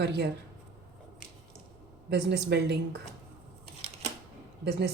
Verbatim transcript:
career, business building, business